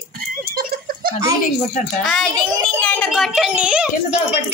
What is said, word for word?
డింగ్ డింగ్ కొట్టండి.